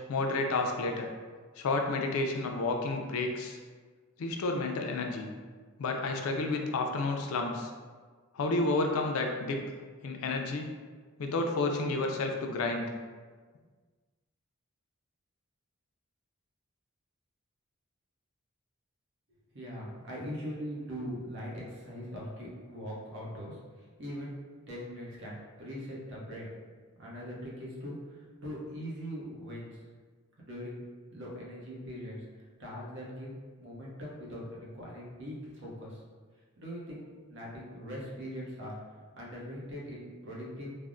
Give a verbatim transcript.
moderate tasks later. Short meditation or walking breaks restore mental energy. But I struggle with afternoon slumps. How do you overcome that dip in energy without forcing yourself to grind? Yeah, I usually do light exercise or quick walk outdoors. Even ten minutes can reset the brain. Another trick is to do easy wins during low energy periods, tasks that give momentum without requiring peak focus. Do you think napping rest periods are underrated in productive